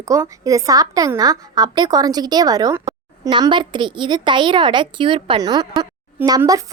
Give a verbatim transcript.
இருக்கும். இதை சாப்பிட்டாங்கன்னா அப்படியே குறைஞ்சிக்கிட்டே வரும். நம்பர் த்ரீ, இது தைராய்டை க்யூர் பண்ணும். நம்பர்